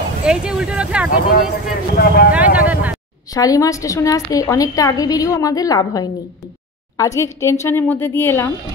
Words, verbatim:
এই যে উল্টো রথে আগে দিন এসেছেন জয় জগন্নাথ। শালিমার স্টেশনে আসতে অনেকটা আগে বেরিয়েও আমাদের লাভ হয়নি। আজকে টেনশনের মধ্যে দিয়ে এলাম।